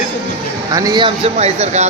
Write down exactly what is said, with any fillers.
आणि हे आमचं माहीसारखं